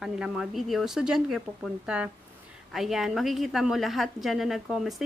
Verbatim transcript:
kanilang mga video. So, dyan kayo pupunta. Ayan, makikita mo lahat dyan na nag-comment.